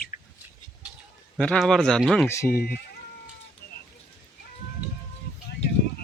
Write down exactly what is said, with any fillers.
Ngerabar jan mang si